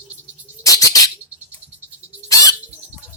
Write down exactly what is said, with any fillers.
(no speech)